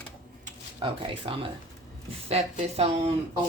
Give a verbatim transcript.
Okay, so I'm going to set this on, oh,